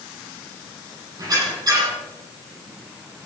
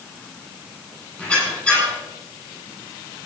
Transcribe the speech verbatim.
(no speech)